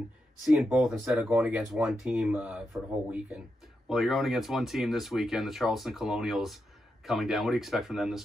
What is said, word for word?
seeing both instead of going against one team uh, for the whole weekend. Well, you're going against one team this weekend, the Charleston Colonials coming down. What do you expect from them this